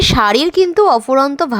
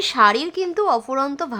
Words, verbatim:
শাড়ির কিন্তু অফুরন্ত